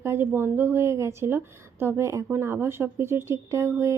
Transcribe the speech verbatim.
কাজ বন্ধ হয়ে গেছিলো, তবে এখন আবার সব কিছু ঠিকঠাক হয়ে